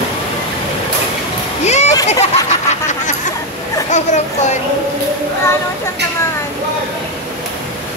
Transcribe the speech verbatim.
Yeah! Sobrang fun. Ano siyang tamaan?